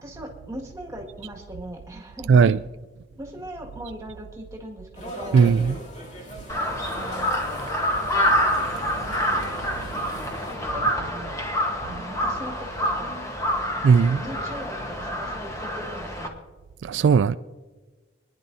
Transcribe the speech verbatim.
私は娘がいましてね、はい。娘もいろいろ聞いてるんですけれど、うん。私のことうん。YouTube とかすごい聞いてるんですよ。あ、そうなん